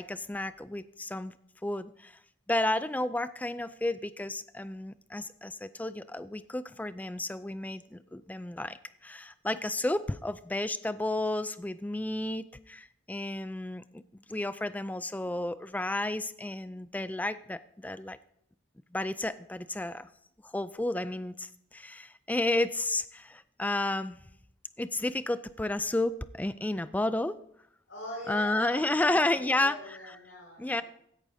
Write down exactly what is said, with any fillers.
like a snack with some food. But I don't know what kind of food because um as as I told you, uh, we cook for them, so we made them like like a soup of vegetables with meat. And we offer them also rice, and they like that that like, but it's a but it's a whole food. I mean, it's it's um it's difficult to put a soup i- in a bottle. Uh, yeah, yeah.